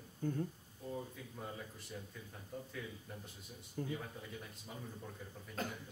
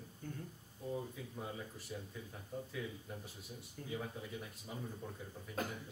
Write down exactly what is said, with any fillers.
mm-hmm. og þingmaður leggur síðan til þetta til nefndasviðsins. Mm-hmm. Ég væntanlega get ekki sem almennur borgari bara fengið nefnda